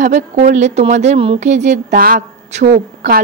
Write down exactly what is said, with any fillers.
ভাবে করলে তোমাদের মুখে যে দাগ ছোপ কালো